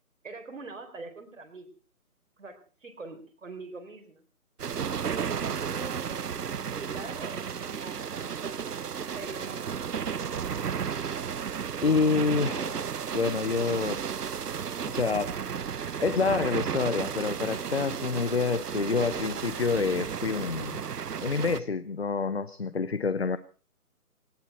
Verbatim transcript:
era como una batalla contra mí, o sea, sí, con, conmigo misma. Y bueno, yo, o sea, es larga la historia, pero para que te hagas una idea, es que yo al principio eh, fui un, un imbécil, no, no se me califica de otra manera.